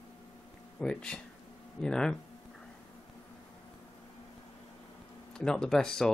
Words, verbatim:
which, you know, not the best sort.